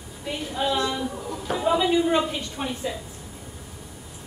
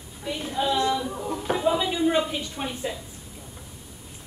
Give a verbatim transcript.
Page, um, Roman numeral, page twenty-six.